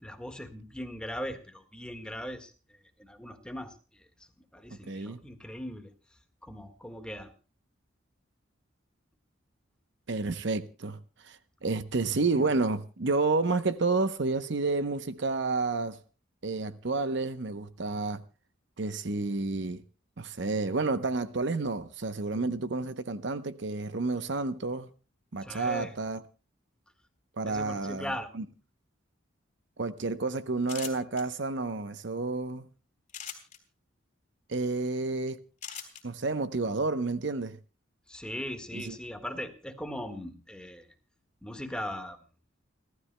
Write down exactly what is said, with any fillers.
las voces bien graves, pero bien graves eh, en algunos temas. Eso me parece okay. increíble cómo, cómo queda. Perfecto. Este, sí, bueno, yo más que todo soy así de músicas eh, actuales, me gusta que si, no sé, bueno, tan actuales no, o sea, seguramente tú conoces a este cantante que es Romeo Santos, Sí, bachata, ese por- sí, para claro. cualquier cosa que uno haga en la casa, no, eso es, no sé, motivador, ¿me entiendes? Sí, sí, Entonces, sí. Aparte, es como eh, música